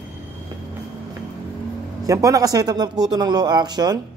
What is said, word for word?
Yan po, nakasetup na po ito ng low action.